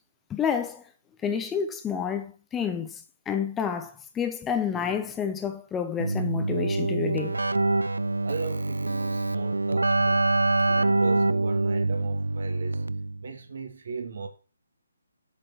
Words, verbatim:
Plus, finishing small things and tasks gives a nice sense of progress and motivation to your day. I love picking a small task too. Even crossing one item off my list makes me feel more